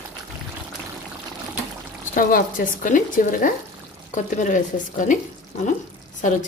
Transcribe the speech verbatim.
stove off చేసుకొని చివరిగా కొత్తిమీర వేసేసుకొని మనం సర్వ్